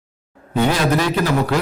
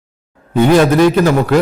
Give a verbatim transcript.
ഇനി അതിലേക്ക് നമുക്ക്